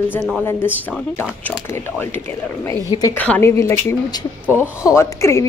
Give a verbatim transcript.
and all and this dark dark chocolate all together. मैं यहीं पे खाने भी लगी, मुझे बहुत क्रेविंग